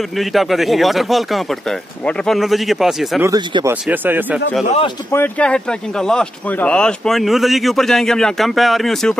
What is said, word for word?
News आप का देखिए। वाटरफॉल कहाँ पड़ता है? वाटरफॉल नूरदजी के पास ही है सर। नूरदजी के पास? Yes sir, yes sir. Last point क्या है ट्रैकिंग का? लास्ट पॉइंट लास्ट पॉइंट नूरदजी के ऊपर जाएंगे हम, जहाँ कैंप है आर्मी, उससे ऊपर